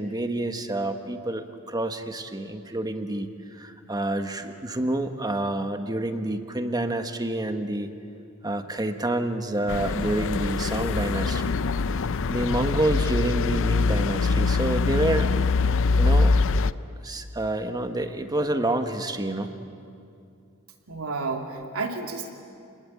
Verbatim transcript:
various uh, people across history, including the uh, Zhu- Zhunu uh, during the Qin dynasty and the uh, Khaitans uh, during the Song dynasty, the Mongols during the Ming dynasty. So they were, you know, s- uh, you know, they, it was a long history, you know. Wow. I can just